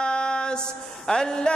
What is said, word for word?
الناس